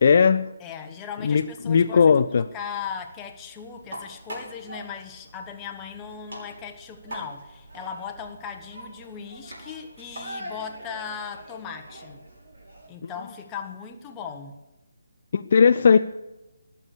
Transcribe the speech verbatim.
É, É, geralmente as me, pessoas me gostam de conta. colocar ketchup, essas coisas, né? Mas a da minha mãe não, não é ketchup, não. Ela bota um cadinho de uísque e bota tomate. Então fica muito bom. Interessante.